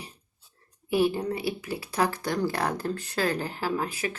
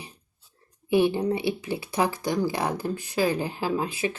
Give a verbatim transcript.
iğneme iplik taktım, geldim şöyle hemen şu